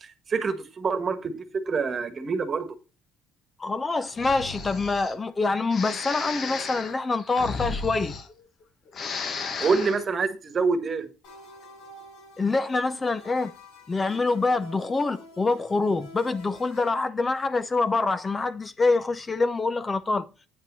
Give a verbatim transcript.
فكره السوبر ماركت دي فكره جميله برضه. خلاص ماشي. طب ما م- يعني بس انا عندي مثلا اللي احنا نطور فيها شويه، قول لي مثلا عايز تزود ايه؟ اللي احنا مثلا ايه نعمله باب دخول وباب خروج. باب الدخول ده لو حد معاه حاجه يسيبها بره عشان ما حدش ايه يخش يلم ويقول لك انا طالب.